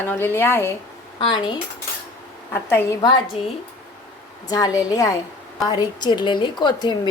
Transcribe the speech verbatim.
बनवलेली आहे आणि आता ही भाजी झालेली आहे. बारीक चिरलेली कोथिंबीर,